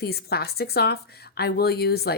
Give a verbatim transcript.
these plastics off, I will use like